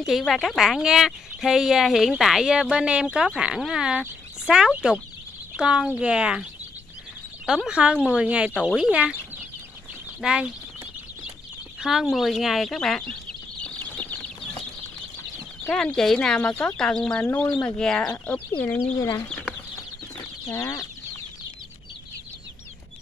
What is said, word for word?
Chị và các bạn nghe, thì hiện tại bên em có khoảng sáu mươi con gà ốm hơn mười ngày tuổi nha. Đây, hơn mười ngày các bạn. Các anh chị nào mà có cần mà nuôi mà gà ốm gì này như vậy nè. Đó.